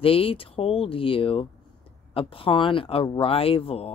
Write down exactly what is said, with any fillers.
They told you upon arrival